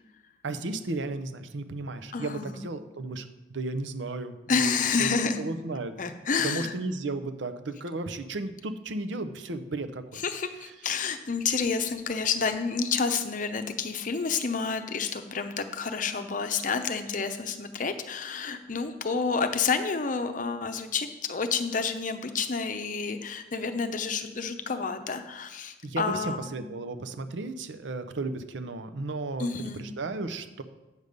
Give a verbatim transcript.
А здесь ты реально не знаешь, ты не понимаешь. Я бы так А. сделал, потом думаешь: "Да я не знаю, ну, да фиг его знает. Да, может, и не сделал бы так. Да ка вообще, чё ни тут чё ни делай, всё бред какой-то". Интересно, конечно, да. Н не часто, наверное, такие фильмы снимают, и чтоб прям так хорошо было снято, интересно смотреть. Ну, по описанию, а, звучит очень даже необычно и, наверное, даже жут жутковато. Я бы всем А посоветовал его посмотреть, э, кто любит кино, но Мгм. предупреждаю, что